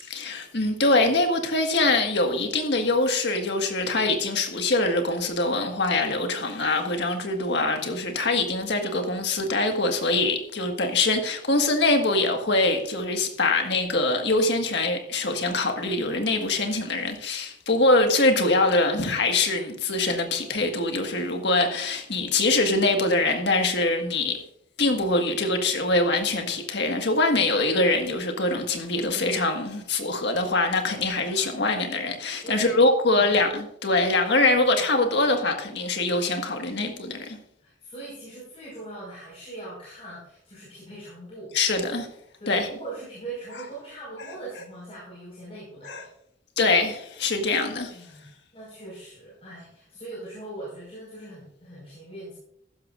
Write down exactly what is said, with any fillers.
嗯，对，内部推荐有一定的优势，就是他已经熟悉了这公司的文化呀、流程啊、规章制度啊，就是他已经在这个公司待过，所以就是本身公司内部也会就是把那个优先权首先考虑就是内部申请的人。不过最主要的还是你自身的匹配度，就是如果你即使是内部的人，但是你并不会与这个职位完全匹配，但是外面有一个人就是各种经历都非常符合的话，那肯定还是选外面的人。但是如果两对两个人如果差不多的话，肯定是优先考虑内部的人。所以其实最重要的还是要看就是匹配程度。是的，对，如对果是匹配程度都差不多的情况下，会优先内部的人。对，是这样的。嗯，那确实，哎，所以有的时候我觉得真的就是很很平运气。